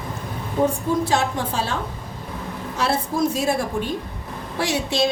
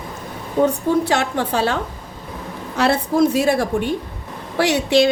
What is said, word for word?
ஒரு spoon chat masala, அரை spoon ஜீரகப்பொடி. இப்போ இது தேவை